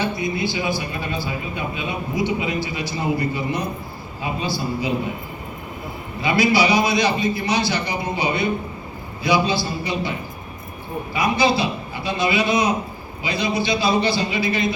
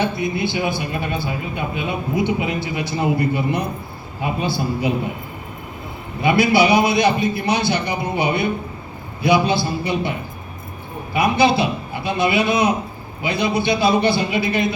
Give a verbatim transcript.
तिन्ही सेवा संघटकांना सांगितलं की आपल्याला बूथपर्यंतची रचना उभी करणं हा आपला संकल्प आहे. ग्रामीण भागामध्ये आपली किमान शाखा प्रमुख व्हावे हे आपला संकल्प आहे. काम करतात. आता नव्यानं वैजापूरच्या तालुका संघटिका